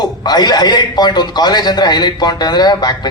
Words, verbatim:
highlight point, ಒಂದು college ಅಂದ್ರೆ highlight point ಅಂದ್ರೆ ಬ್ಯಾಕ್